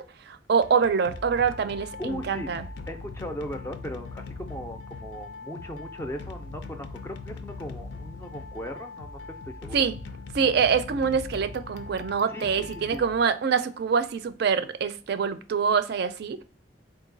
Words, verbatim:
O Overlord, Overlord también les uh, encanta. Sí. He escuchado de Overlord, pero así como, como mucho, mucho de eso no conozco. Creo que es uno como uno con cuernos, no, no sé si estoy seguro. Sí, sí, es como un esqueleto con cuernotes sí, sí, y sí, tiene sí. como una, una sucubo así súper este, voluptuosa y así.